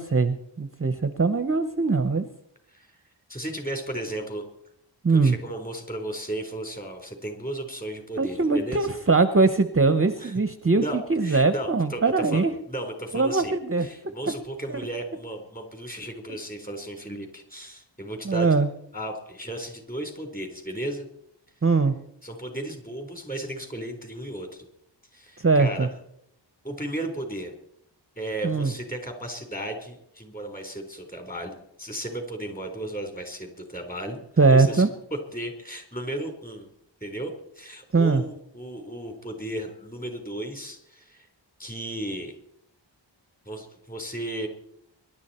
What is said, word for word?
sei. Não sei se é tão legal assim, não. Mas... Se você tivesse, por exemplo, chegou Hum. uma moça pra você e falou assim, ó, você tem duas opções de Acho poderes, muito beleza? fraco esse teu. Vê se vestir o que Não, quiser, não, pô. tô- eu Pera tô falando, aí. não, eu tô Pelo falando amor de assim. Deus. Vamos supor que a mulher, uma, uma bruxa chega pra você e fala assim, Felipe, eu vou te dar Ah, a chance de dois poderes, beleza? hum, São poderes bobos, mas você tem que escolher entre um e outro. certo. Cara, o primeiro poder é você Hum, ter a capacidade de ir embora mais cedo do seu trabalho. Você sempre vai poder ir embora duas horas mais cedo do trabalho. Esse é o certo. poder número um, entendeu? Hum, Ou o, o poder número dois, que vo- você